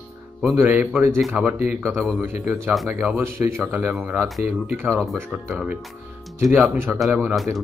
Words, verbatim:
বন্ধুরা, এরপরে যে খাবারটির কথা বলবো সেটি হচ্ছে আপনাকে অবশ্যই সকালে এবং রাতে রুটি খাওয়ার অভ্যাস করতে হবে। যদি আপনি সকালে এবং রাতে